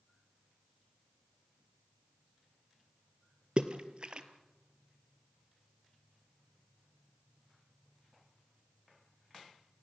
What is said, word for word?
(no speech)